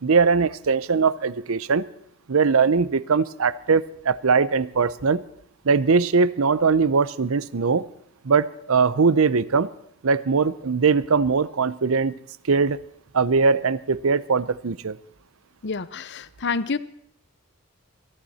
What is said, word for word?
They are an extension of education where learning becomes active, applied, and personal. Like they shape not only what students know, but uh, who they become. Like more, they become more confident, skilled, aware, and prepared for the future. Yeah, thank you.